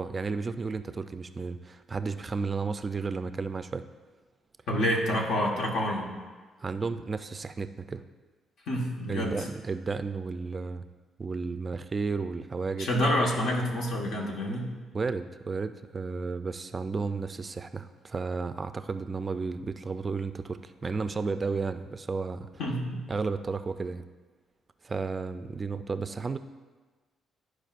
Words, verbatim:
يعني اللي بيشوفني يقول لي انت تركي، مش م... محدش بيخمن ان انا مصري دي غير لما اتكلم معاه شويه. طب ليه التراكوة التراكوة مالهم؟ عندهم نفس سحنتنا كده، بجد. الدقن الدقن وال والمناخير والحواجب. مش الدولة العثمانية كانت في مصر قبل كده، انت فاهمني؟ وارد وارد آه، بس عندهم نفس السحنة، فأعتقد إن هما بي- بيتلخبطوا يقولوا أنت تركي، مع إن أنا مش أبيض أوي يعني، بس هو أغلب التراكوة كده يعني. فدي نقطة، بس الحمد